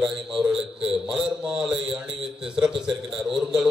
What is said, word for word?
இப்ராஹிம் அவர்களுக்கு மலர் மாலை அணிவித்து சிறப்பு சேர்க்கிறார். ஒருங்கள்